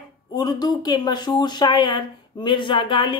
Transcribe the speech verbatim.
उर्दू के मशहूर शायर मिर्ज़ा गालिब